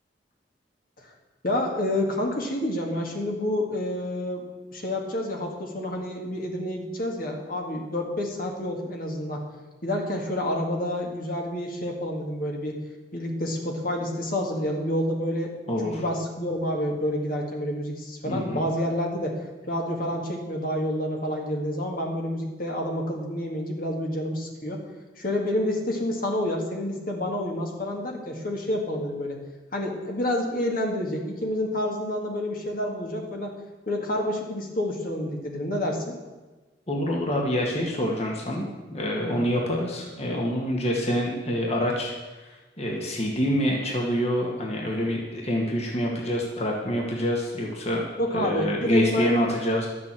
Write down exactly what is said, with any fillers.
Ya e, kanka şey diyeceğim ya şimdi bu e, şey yapacağız ya hafta sonu hani bir Edirne'ye gideceğiz ya abi dört beş saat yol en azından. Giderken şöyle arabada güzel bir şey yapalım dedim böyle bir birlikte Spotify listesi hazırlayalım. Yolda böyle çünkü ben Olur. sıkılıyorum abi böyle giderken böyle müziksiz Hı falan. hı. Bazı yerlerde de radyo falan çekmiyor daha yollarına falan girdiği zaman ben böyle müzikte adam akıllı dinleyemeyince biraz böyle canım sıkıyor. Şöyle benim liste şimdi sana uyar, senin liste bana uymaz falan derken şöyle şey yapalım dedim böyle. Hani birazcık eğlendirecek. İkimizin tarzından da böyle bir şeyler bulacak. Böyle böyle karmaşık bir liste oluşturalım birlikte dedim. Ne dersin? Olur olur abi ya şey soracağım sana. Ee, onu yaparız. Ee, onun önce senin e, araç e, C D mi çalıyor? Hani öyle bir M P üç mü yapacağız, track mı yapacağız yoksa Yok abi. e, U S B'ye mi Direktmen atacağız?